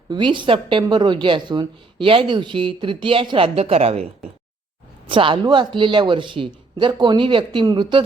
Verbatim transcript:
वीस सप्टेंबर रोजी असून या दिवशी तृतीया श्राद्ध करावे. चालू असलेल्या वर्षी जर कोणी व्यक्ती मृत